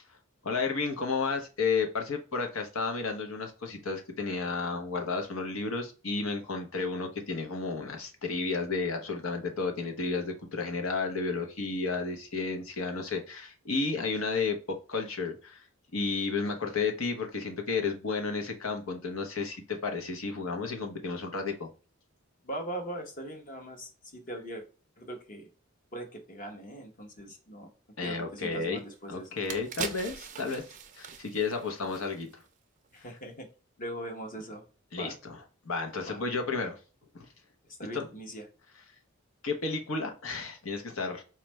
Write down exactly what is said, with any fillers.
Hola Irving, ¿cómo vas? Eh, parce, por acá estaba mirando yo unas cositas que tenía guardadas, unos libros, y me encontré uno que tiene como unas trivias de absolutamente todo. Tiene trivias de cultura general, de biología, de ciencia, no sé. Y hay una de pop culture. Y pues me acordé de ti porque siento que eres bueno en ese campo, entonces no sé si te parece si jugamos y competimos un ratico. Va, va, va, está bien, nada más sí te advierto que puede que te gane, ¿eh? Entonces no, no quiero Eh, que te ok, sientas mal después de ok, esto. tal vez, tal vez. Si quieres apostamos alguito. Luego vemos eso. Va, Listo. Va, entonces va, voy yo primero. está bien, ¿Listo? inicia. ¿Qué película? Tienes que estar